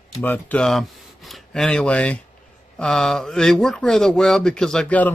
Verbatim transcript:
But uh, anyway, uh, they work rather well because I've got them